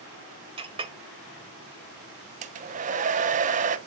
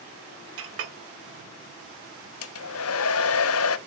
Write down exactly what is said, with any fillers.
(no speech)